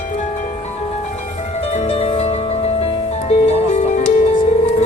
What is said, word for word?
(no speech)